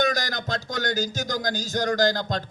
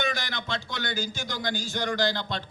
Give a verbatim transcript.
ఈశ్వరుడైనా పట్టుకోలేడు, ఇంటి దొంగని ఈశ్వరుడైనా పట్టుకో